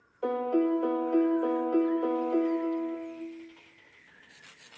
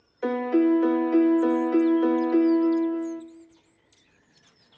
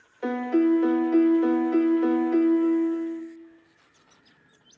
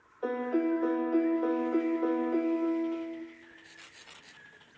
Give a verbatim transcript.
(no speech)